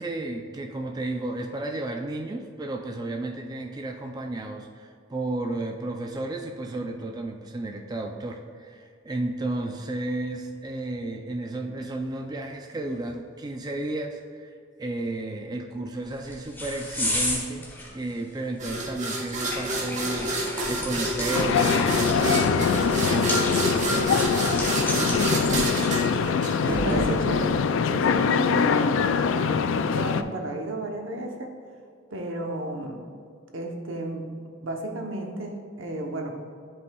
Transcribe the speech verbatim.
que, que, como te digo, es para llevar niños, pero pues obviamente tienen que ir acompañados por eh, profesores y pues sobre todo también pues tener el traductor. Entonces, eh, en esos, son unos viajes que duran quince días. Eh, el curso es así súper exigente, eh, pero entonces también tiene parte de, de conocer. Bueno, he ido varias veces, pero este, básicamente, eh, bueno,